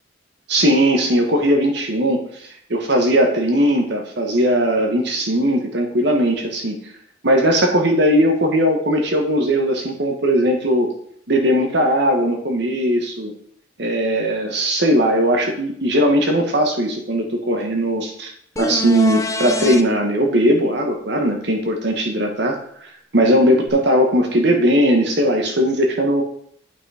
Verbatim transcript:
Sim, sim, eu corria vinte e um, eu fazia trinta, fazia vinte e cinco, tranquilamente, assim. Mas nessa corrida aí eu corria, eu cometi alguns erros, assim, como, por exemplo, beber muita água no começo, é, sei lá, eu acho, e, e geralmente eu não faço isso quando eu tô correndo, assim, para treinar, né? Eu bebo água, claro, né? Porque é importante hidratar, mas eu não bebo tanta água como eu fiquei bebendo, e sei lá, isso foi me deixando